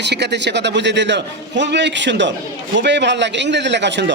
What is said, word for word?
শিক্ষার্থী সে কথা বুঝিয়ে দিল, খুবই সুন্দর, খুবই ভালো লাগে, ইংরেজি লেখা সুন্দর।